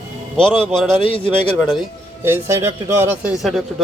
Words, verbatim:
বড় বড় battery easy বাইকের ব্যাটারি। এই সাইডে একটি ডয়ার আছে, এই সাইডে একটি